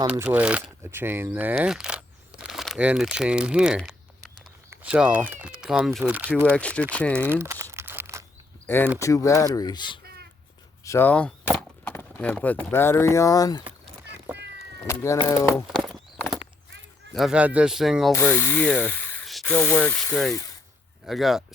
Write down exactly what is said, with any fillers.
Comes with a chain there and a chain here. So, comes with two extra chains and two batteries. So, I'm going to put the battery on. I'm going to... I've had this thing over a year. Still works great. I got